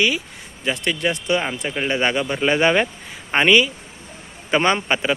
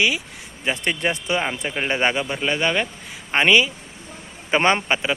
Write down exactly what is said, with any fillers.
जास्तीत जास्त आमच्याकडल्या जागा भरल्या जाव्यात आणि तमाम पात्र